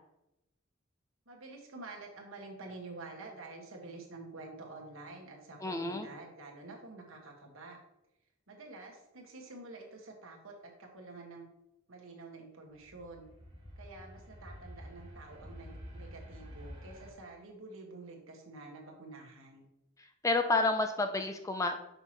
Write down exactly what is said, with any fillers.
Mabilis kumalat ang maling paniniwala dahil sa bilis ng kwento online at sa Mm. komunidad, lalo na kung nakakakaba. Madalas, nagsisimula ito sa takot at kakulangan ng malinaw na impormasyon. Kaya mas natatandaan ng tao ang neg- negatibo kaysa sa libu-libong ligtas na nabakunahan. Pero parang mas mabilis kuma